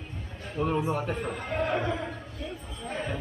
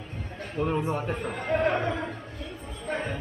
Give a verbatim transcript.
오늘 운동 어땠어?